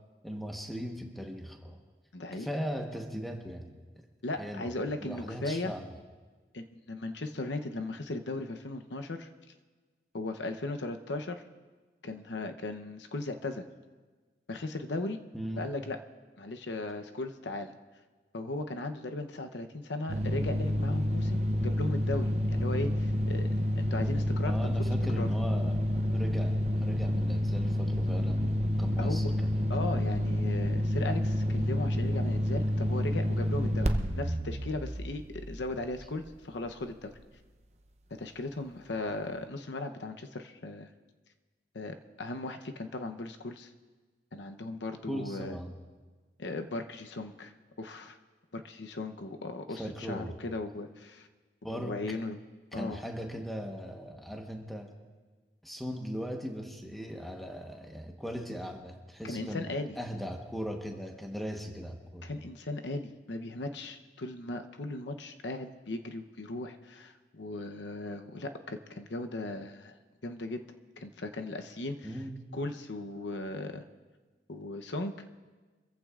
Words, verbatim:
المؤثرين في التاريخ اه. ده حقيقي. كفايه تسديداته يعني. لا، هي عايز اقول لو- لك انه لوحدها كفايه تشفع. ان مانشستر يونايتد لما خسر الدوري في ألفين واتناشر، هو في ألفين وتلتاشر كان ها كان سكولز اعتزل، فخسر دوري، فقال لك لا معلش يا سكولز تعالى. فهو كان عنده تقريبا تسعة وتلاتين سنة، رجع لعب معاهم موسم جاب لهم الدوري. يعني هو ايه، آه، انتوا عايزين استقرار، اه طب انا خدوا فاكر ان استقرار. هو رجع رجع من الاعتزال فتره فعلا، كان هو مؤثر. اه يعني آه، سير اليكس كلمه عشان يرجع من الاعتزال، طب هو رجع وجاب لهم الدوري نفس التشكيلة، بس ايه، آه، زود عليها سكولز، فخلاص خد الدوري. فتشكيلتهم، فنص الملعب بتاع مانشستر، آه، آه، اهم واحد فيه كان طبعا بول سكولز. كان عندهم برضو كولز آه، طبعا. آه، بارك جي سونج. اوف، بارك جي سونج وقصة شعره فاكره كده و- بارك، وعيونه. كان اه، حاجه كده. عارف انت، سون دلوقتي بس ايه على يعني كواليتي اعلى، كان تحسه انسان كان آلي. اهدى على الكوره كده، كان راسي كده على الكوره. كان انسان آلي ما بيهمتش، طول ما طول الماتش قاعد بيجري وبيروح و... ولا كانت كانت جودة جامدة جدا. كان فكان الأساسيين مم. كولز و... وسونج.